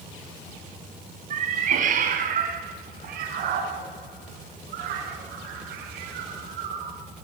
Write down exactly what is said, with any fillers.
(no speech)